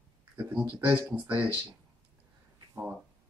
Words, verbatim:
Это не китайский настоящий. Вот.